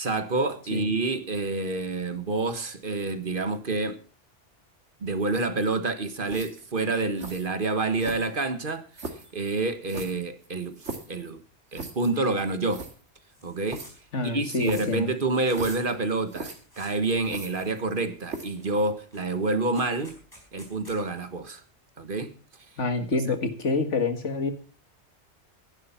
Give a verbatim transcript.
saco Sí. y eh, vos, eh, digamos que devuelves la pelota y sale fuera del, del área válida de la cancha, eh, eh, el, el- el punto lo gano yo, ¿ok? Ah, Y si sí, de repente sí. tú me devuelves la pelota, cae bien en el área correcta y yo la devuelvo mal, el punto lo ganas vos, ¿ok? Ah, entiendo. ¿Y qué diferencia había?